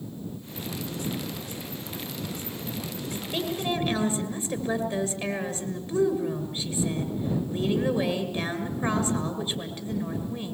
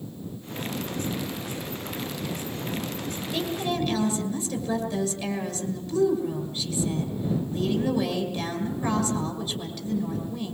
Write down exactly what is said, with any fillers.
Thinking Aunt Allison must have left those arrows in the blue room, she said, leading the way down the cross hall which went to the north wing.